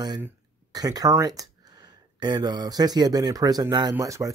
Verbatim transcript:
concurrent. And uh, since he had been in prison nine months by the